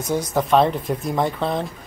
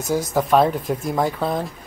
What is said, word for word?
This is the five to fifty micron